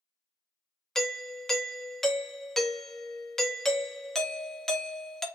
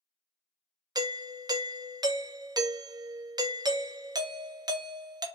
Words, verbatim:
(no speech)